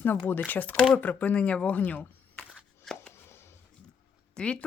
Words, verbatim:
буде часткове припинення вогню.